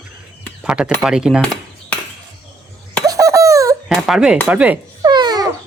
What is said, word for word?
ফাটাতে পারে কিনা। হ্যাঁ পারবে পারবে